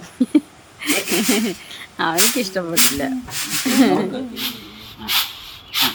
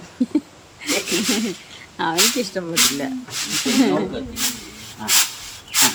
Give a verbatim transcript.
അവനിക്ക് ഇഷ്ടപ്പെട്ടില്ല.